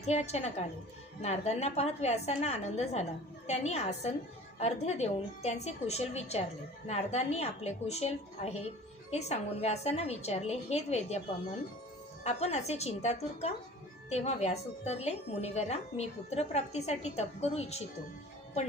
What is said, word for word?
तिथे अचानक आले. नारदांना पाहत व्यासांना आनंद झाला. त्यांनी आसन अर्ध्य देऊन त्यांचे कुशल विचारले. नारदांनी आपले कुशल आहे हे सांगून व्यासांना विचारले, हे वैद्यपमन, आपण असे चिंतातूर का? तेव्हा व्यास उत्तरले, मुनिवरा, मी पुत्रप्राप्तीसाठी तप करू इच्छितो, पण